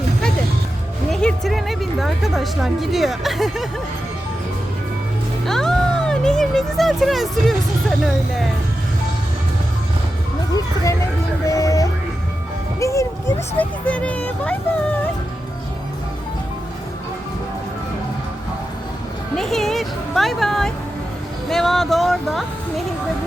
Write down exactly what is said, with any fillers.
Hadi. Nehir trene bindi arkadaşlar, gidiyor. Aa, Nehir ne güzel tren sürüyorsun sen öyle. Nehir trene bindi. Nehir görüşmek üzere. Bay bay. Nehir bay bay. Nevada orada. Nehir de